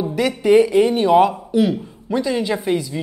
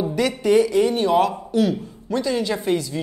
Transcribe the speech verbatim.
D T N O um. Muita gente já fez vídeo